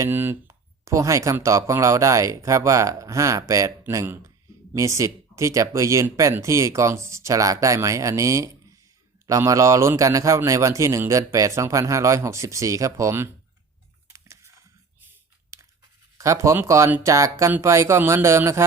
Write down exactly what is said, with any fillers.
เป็นผู้ให้คำตอบของเราได้ครับว่าห้า แปด หนึ่งมีสิทธิ์ที่จะไปยืนแป้นที่กองฉลากได้ไหมอันนี้เรามารอลุ้นกันนะครับในวันที่หนึ่งเดือนแปด สองพันห้าร้อยหกสิบสี่ครับผมครับผมก่อนจากกันไปก็เหมือนเดิมนะครับ